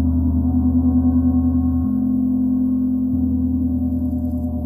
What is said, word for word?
(no speech)